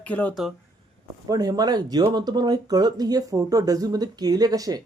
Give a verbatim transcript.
केलं होतं, पण हे मला जेव्हा म्हणतो पण मला कळत नाही हे फोटो डस्टबिनमध्ये केले कसे.